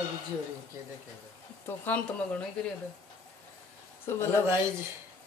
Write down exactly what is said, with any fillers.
Busy हो रही है, क्या क्या तो काम तो मैं घणो ही करियो तो। So hello guys,